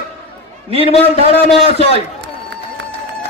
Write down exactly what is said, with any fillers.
নির্মল ধারা মহাশয়।